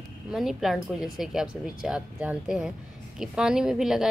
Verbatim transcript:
money plant को जैसे कि आप सभी जानते हैं कि पानी में भी लगाया